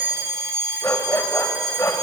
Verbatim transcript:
(no speech)